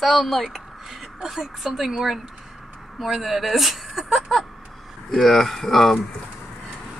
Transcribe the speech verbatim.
sound like like something more more than it is. Yeah. Um.